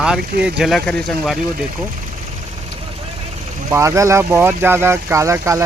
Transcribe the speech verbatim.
बाहर की झलक हरी संगवारी वो देखो, बादल है बहुत ज़्यादा काला काला।